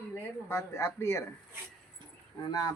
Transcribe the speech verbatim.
பார்த்து அப்படியே நான்